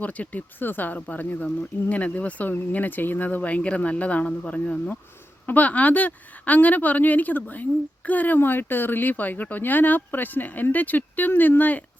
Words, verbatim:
കുറച്ച് tips sir പറഞ്ഞു തന്നു. ഇങ്ങനെ ദിവസവും ഇങ്ങനെ ചെയ്യുന്നത് ഭയങ്കര നല്ലതാണെന്ന് പറഞ്ഞു തന്നു. അപ്പോൾ അത് അങ്ങനെ പറഞ്ഞു. എനിക്കത് ഭയങ്കരമായിട്ട് റിലീഫായി കേട്ടോ. ഞാൻ ആ പ്രശ്നം എൻ്റെ ചുറ്റും നിന്ന